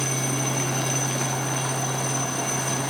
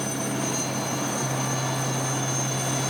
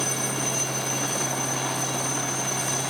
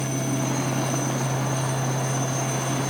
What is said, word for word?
(no speech)